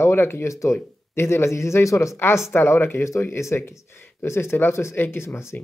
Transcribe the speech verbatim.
la hora que yo estoy, desde las dieciséis horas hasta la hora que yo estoy, es X. Entonces este lapso es X más cinco.